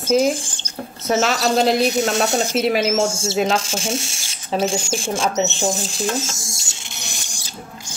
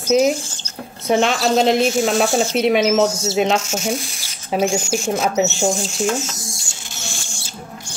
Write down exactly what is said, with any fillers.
Okay, so now I'm going to leave him. I'm not going to feed him anymore. This is enough for him. Let me just pick him up and show him to you.